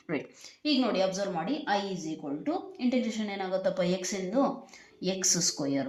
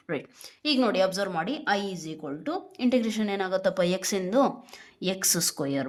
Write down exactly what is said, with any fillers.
Right. ಈಗ ನೋಡಿ observe ಮಾಡಿ, I is equal to integration ಏನಾಗುತ್ತಪ್ಪ X ಎಂದು ಎಕ್ಸ್ ಸ್ಕ್ವಯರ್